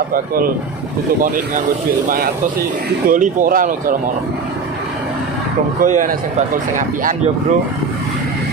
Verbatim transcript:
Bakul ditukoni nganggo dhuwit lima ratus sih digoli ora lho cara mono. Muga-muga ya enek sing bakul sing apian ya, Bro.